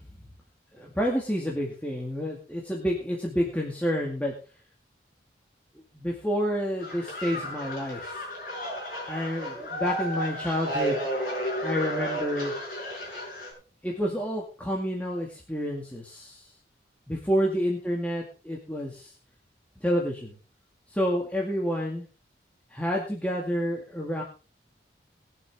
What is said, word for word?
Privacy is a big thing. It's a big it's a big concern, but before this phase of my life, I back in my childhood, I remember it was all communal experiences. Before the internet, it was television. So everyone had to gather around